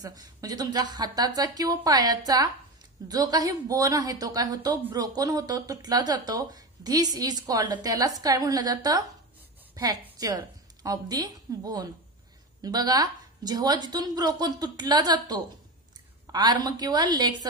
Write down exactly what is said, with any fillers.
म्हणजे तुमच्या हाताचा किंवा पायाचा जो काही बोन आहे तो काय होतो, ब्रोकन होतो, तुटला जातो. धिस इज कॉल्ड, त्यालाच काय म्हणलं जातं, फ्रॅक्चर ऑफ दी बोन. बघा, जेव्हा जिथून ब्रोकन तुटला जातो, आर्म किंवा लेग्स